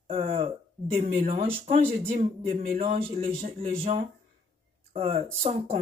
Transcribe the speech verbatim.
euh, des mélanges. Quand je dis des mélanges, les, les gens euh, sont